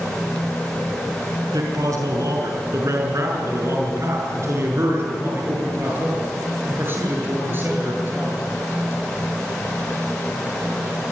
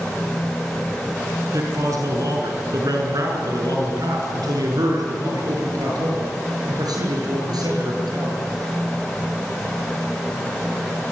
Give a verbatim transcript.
It caused no longer the ground rapidly along the path until he emerged from the open plateau and proceeded toward the center of the town.